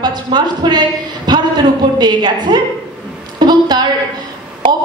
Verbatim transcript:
পাঁচ মাস ধরে ভারতের উপর দিয়ে গেছে এবং তার